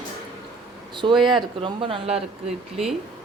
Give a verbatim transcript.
சுவையாக இருக்குது, ரொம்ப நல்லா இருக்குது இட்லி.